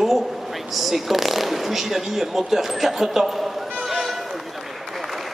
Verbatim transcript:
C'est comme ça le Fujinami, moteur quatre temps.